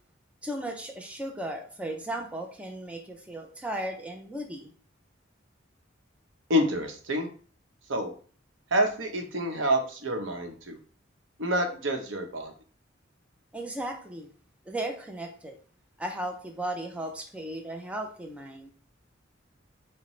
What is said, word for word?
Too much sugar, for example, can make you feel tired and moody. Interesting. So, healthy eating helps your mind too, not just your body. Exactly. They're connected. A healthy body helps create a healthy mind.